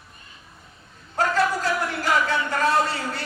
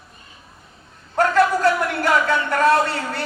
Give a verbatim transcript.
Mereka bukan meninggalkan tarawih,